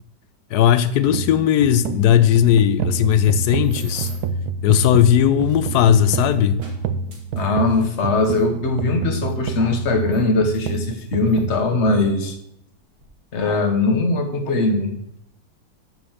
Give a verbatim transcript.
Eu acho que dos filmes da Disney, assim, mais recentes, eu só vi o Mufasa, sabe? Ah, Mufasa, eu, eu vi um pessoal postando no Instagram, indo assistir esse filme e tal, mas é, não acompanhei.